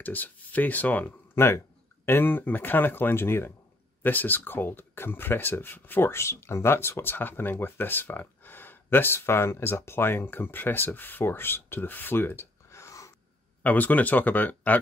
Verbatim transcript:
effect is face on. Now, in mechanical engineering, this is called compressive force, and that's what's happening with this fan. This fan is applying compressive force to the fluid. I was going to talk about